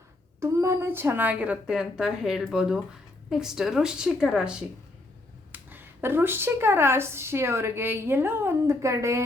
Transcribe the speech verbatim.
ತುಂಬಾ ಚೆನ್ನಾಗಿರುತ್ತೆ ಅಂತ ಹೇಳ್ಬೋದು. ನೆಕ್ಸ್ಟ್ ವೃಶ್ಚಿಕ ರಾಶಿ. ವೃಶ್ಚಿಕ ರಾಶಿಯವರಿಗೆ ಎಲ್ಲೋ ಒಂದು ಕಡೆ